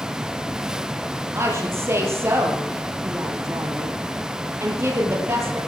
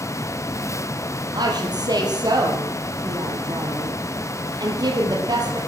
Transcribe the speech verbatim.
I should say so, he added warmly, and given the best of